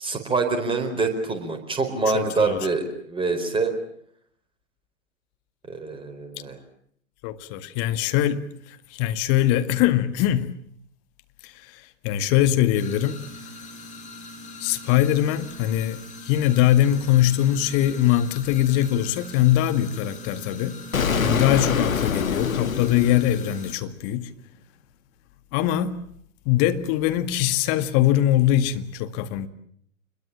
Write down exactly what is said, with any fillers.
Spider-Man mi Deadpool mu? Çok manidar bir V S. Ee... Çok zor. Yani şöyle yani şöyle yani şöyle söyleyebilirim. Spider-Man hani yine daha demin konuştuğumuz şey mantıkla gidecek olursak yani daha büyük karakter tabii. Yani daha çok akla geliyor. Kapladığı yer evrende çok büyük. Ama Deadpool benim kişisel favorim olduğu için çok kafam